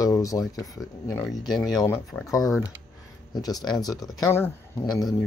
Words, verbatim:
those, like if it, you know, you gain the element from a card, it just adds it to the counter, and then you